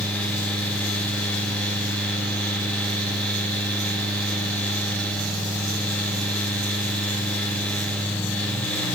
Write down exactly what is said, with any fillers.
(no speech)